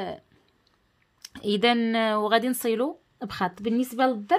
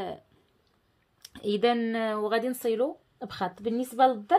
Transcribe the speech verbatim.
اذا وغادي نصيلو بخط. بالنسبه للضرب